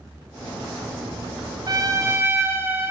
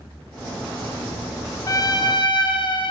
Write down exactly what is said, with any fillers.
(no speech)